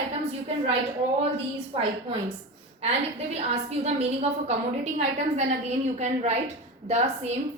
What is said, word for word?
items, you can write all these five points. And if they will ask you the meaning of accommodating items, then again you can write the same